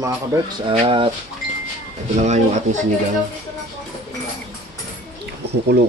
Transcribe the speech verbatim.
Mga kaberks, at ito na nga yung ating sinigang. Kukulo